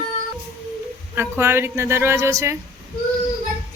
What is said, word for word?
આખો આવી રીતના દરવાજો છે.